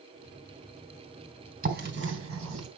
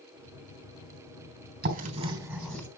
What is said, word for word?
(no speech)